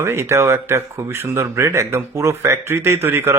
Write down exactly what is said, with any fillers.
এটাও একটা খুবই সুন্দর ব্রেড, একদম পুরো ফ্যাক্টরিতেই তৈরি করা